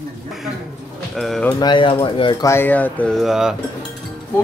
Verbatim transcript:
Ờ, hôm nay mọi người quay từ